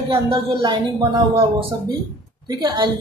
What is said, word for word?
के अंदर जो लाइनिंग बना हुआ वो सब भी ठीक है